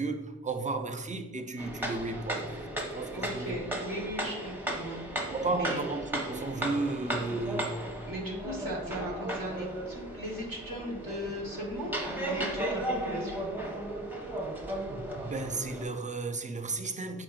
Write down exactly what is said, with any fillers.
Au revoir, merci, et tu, tu les mets pour les. Tu vois ce que je veux Ok, dire? oui, je comprends. Pas en Et, rentrant dans un jeu. euh, mais du coup, ça, ça va concerner tous les étudiants de seulement ou vraiment toute la population? Ben, c'est leur, euh, c'est leur système qui